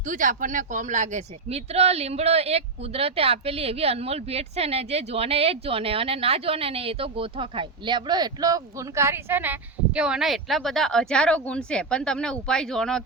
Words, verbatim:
બધું જ આપણને કોમ લાગે છે મિત્રો। લીમડો એક કુદરતે આપેલી એવી અનમોલ ભેટ છે ને જે જોને એ જ જોને અને ના જોને ને એ તો ગોથો ખાય। લીમડો એટલો ગુણકારી છે ને કે ઓના એટલા બધા હજારો ગુણ છે પણ તમને ઉપાય જોણો